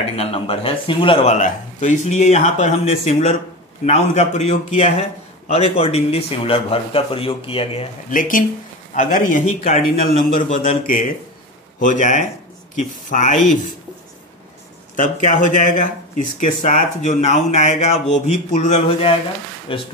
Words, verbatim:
Cardinal number है, singular वाला है, तो इसलिए यहाँ पर हमने सिंगुलर नाउन का प्रयोग किया है और अकॉर्डिंगली सिंगुलर वर्ब का प्रयोग किया गया है। लेकिन अगर यही कार्डिनल नंबर बदल के हो जाए कि फाइव, तब क्या हो जाएगा, इसके साथ जो नाउन आएगा वो भी प्लूरल हो जाएगा।